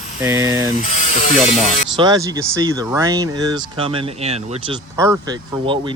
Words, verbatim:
and we'll see y'all tomorrow. So as you can see, the rain is coming in, which is perfect for what we